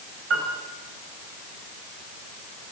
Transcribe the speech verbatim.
(no speech)